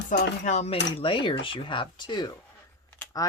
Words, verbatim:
on how many layers you have too.